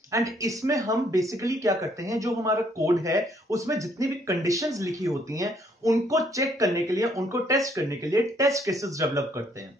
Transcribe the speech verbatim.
And इसमें हम basically क्या करते हैं, जो हमारा कोड है उसमें जितनी भी कंडीशंस लिखी होती हैं उनको चेक करने के लिए, उनको टेस्ट करने के लिए टेस्ट केसेस डेवलप करते हैं।